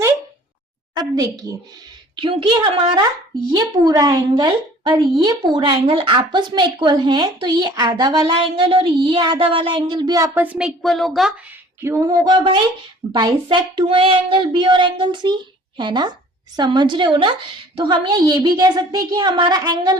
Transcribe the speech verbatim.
अब देखिए, क्योंकि हमारा ये पूरा एंगल और ये पूरा एंगल आपस में इक्वल है, तो ये आधा वाला एंगल और ये आधा वाला एंगल भी आपस में इक्वल होगा। क्यों होगा भाई? बाइसेक्ट हुए एंगल बी और एंगल सी, है ना, समझ रहे हो ना। तो हम ये ये भी कह सकते हैं कि हमारा एंगल